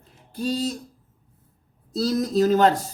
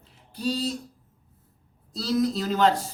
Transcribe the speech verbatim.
कि in universe